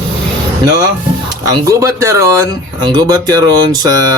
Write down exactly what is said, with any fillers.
No? Ang gubat karon, ang gubat karon sa